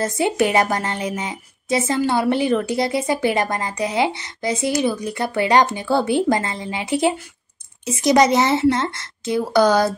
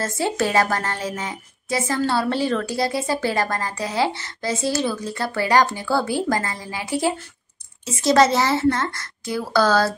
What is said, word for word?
से पेड़ा बना लेना है। जैसे हम नॉर्मली रोटी का कैसे पेड़ा बनाते हैं वैसे ही ढोकली का पेड़ा अपने को अभी बना लेना है, ठीक है। इसके बाद यहाँ है ना कि